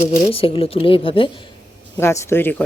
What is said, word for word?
করে সেগুলো তুলে এইভাবে গাছ তৈরি করে।